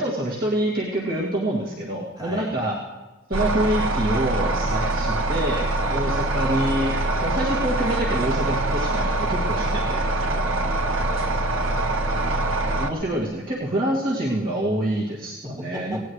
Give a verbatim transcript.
その人に結局よると思うんですけど、はい、でもなんかその雰囲気を察して大阪に最初東京にいたけど大阪に引っ越したのを結構してて面白いですね。結構フランス人が多いですね。